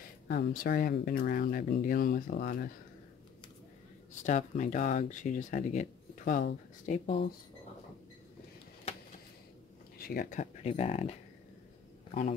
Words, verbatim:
Um, sorry I haven't been around. I've been dealing with a lot of stuff. My dog, she just had to get twelve staples. She got cut pretty bad on a